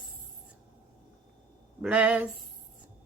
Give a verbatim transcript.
bless.